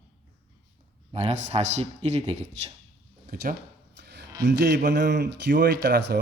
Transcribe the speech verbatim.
마이너스 사십일이 되겠죠. 그죠? 문제 이 번은 기호에 따라서